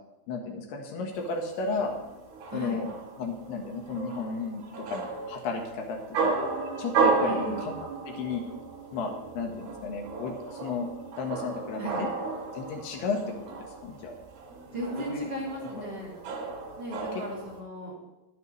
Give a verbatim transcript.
なんていうんですかね、その人からしたらこの、はい、なんていうの、この日本とかの働き方ってちょっとやっぱり感覚的に、まあなんていうんですかね、その旦那さんと比べて全然違うってことですかね。じゃあ全然違いますね。ね、だからその